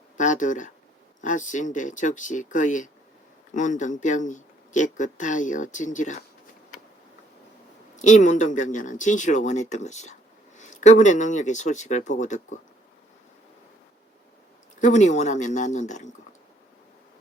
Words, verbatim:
받으라 하신데 즉시 그의 문둥병이 깨끗하여진지라. 이 문둥병자는 진실로 원했던 것이라. 그분의 능력의 소식을 보고 듣고 그분이 원하면 낫는다는 것.